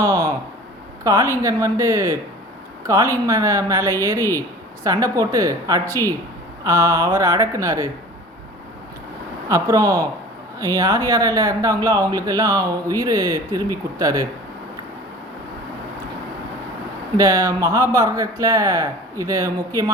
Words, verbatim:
காளிங்கன் வந்து காளிங் மே மேலே ஏறி சண்டை போட்டு அடிச்சு அவரை அடக்குனார். அப்புறம் யார் யாரெல்லாம் இருந்தாங்களோ அவங்களுக்கெல்லாம் உயிர் திரும்பி கொடுத்தாரு. இந்த மகாபாரதத்தில் இது முக்கியமான